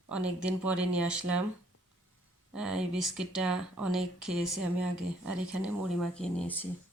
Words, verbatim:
অনেক দিন পরে নিয়ে আসলাম। এই বিস্কিটটা অনেক খেয়েছি আমি আগে, আর এখানে মুড়ি মাখিয়ে নিয়েছি।